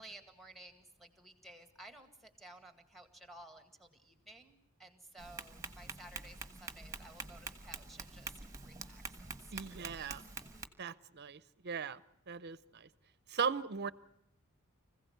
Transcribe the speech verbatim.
in the mornings, like the weekdays, I don't sit down on the couch at all until the evening. And so my Saturdays and Sundays, I will go to the couch and just relax. And Yeah, that's nice. Yeah, that is nice. Some morn